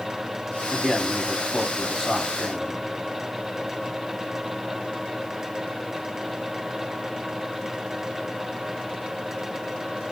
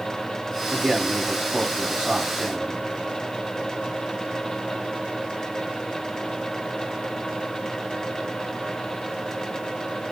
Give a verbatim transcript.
Again, we will quote with a soft ending.